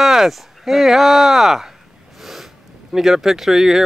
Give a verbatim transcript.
Yes! Hee-haw! Let me get a picture of you here.